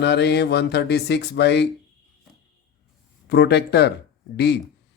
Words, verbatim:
one thirty six by protector D